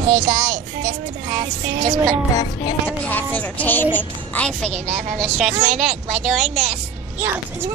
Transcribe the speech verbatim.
Hey guys, just to pass, just put the, just to pass entertainment. I figured out how to stretch my neck by doing this. Yeah, it's